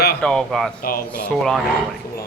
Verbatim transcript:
top class ਸੋਲਾਂ ਦੀ